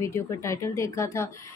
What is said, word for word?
video का title देखा था